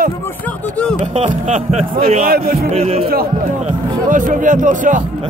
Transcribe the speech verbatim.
Je veux mon char, Doudou. C'est vrai, moi je veux bien ton char. Moi je veux bien ton char.